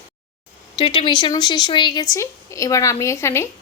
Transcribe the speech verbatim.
তো এটা মেশানো শেষ হয়ে গেছে। এবার আমি এখানে